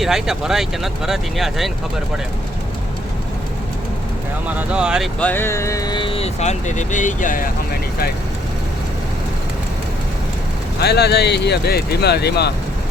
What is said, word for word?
રાઈતે ભરાય કે નથી ભરાતી ત્યાં જઈને ખબર પડે. અમારા જો આરીફભાઈ શાંતિથી બેસી ગયા સામેની સાઈડ. હાયલા જાય છીએ બે ધીમા ધીમા.